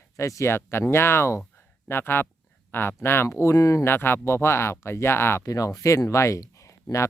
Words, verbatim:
ใส่เสื้อกันยาวนะครับอาบน้ำอุ่นนะครับบ่พออาบก็อย่าอาบพี่น้องเส้นไว้นะ